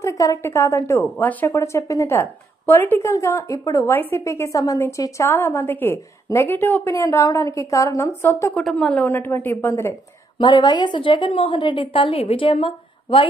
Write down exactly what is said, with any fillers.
Correct కాదంటూ వర్ష కూడా చెప్పిందట. పొలిటికల్ గా ఇప్పుడు వైసీపీకి సంబంధించి చాలా మందికి నెగిటివ్ ఒపీనియన్ రావడానికి కారణం సొంత కుటుంబంలో ఉన్నటువంటి ఇబ్బందులే. మరి వైఎస్ జగన్మోహన్ రెడ్డి తల్లి విజయమ్మ, వై